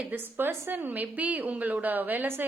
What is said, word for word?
this person maybe உங்களோட வேலை